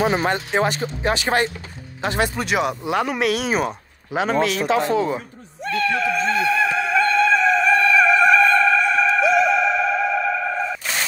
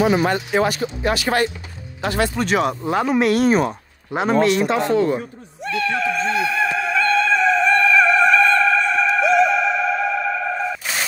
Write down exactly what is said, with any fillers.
Mano, mas eu acho que, eu acho que vai... Eu acho que vai explodir, ó. Lá no meinho, ó. Lá no Nossa, meinho tá o fogo, ó. Do filtro, do filtro de...